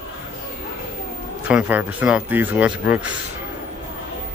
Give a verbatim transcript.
twenty-five percent off these Westbrooks.